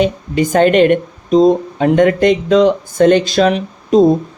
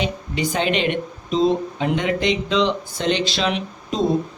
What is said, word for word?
decided to undertake the selection to